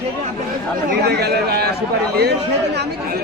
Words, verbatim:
নিজে গেলে সুপারি নিয়ে